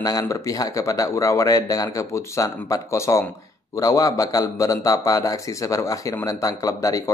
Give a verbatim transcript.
dengan berpihak kepada Urawa Red dengan keputusan empat kosong. Urawa bakal berentap pada aksi separuh akhir menentang klub dari